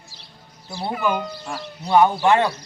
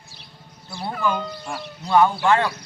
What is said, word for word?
તો હું કહું હું આવું ભાડો